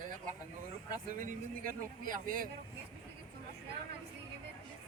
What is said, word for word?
Ano, kasi minindong ni Karnopi, abe.